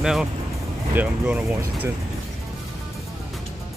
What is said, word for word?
Now, yeah, I'm going to Washington.